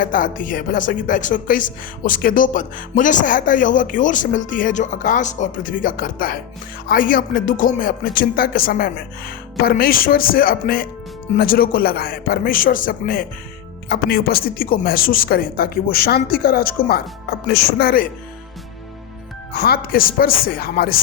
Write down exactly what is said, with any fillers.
सहायता आती है। भजन संहिता एक सौ इक्कीस उसके दो पद, मुझे सहायता यहोवा की ओर से मिलती है जो आकाश और पृथ्वी का करता है। आइए अपने दुखों में, अपने चिंता के समय में परमेश्वर से अपने नजरों को लगाएं, परमेश्वर से अपने अपनी उपस्थिति को महसूस करें, ताकि वो शांति का राजकुमार अपने सुनहरे हाथ के स्पर्श से हमारे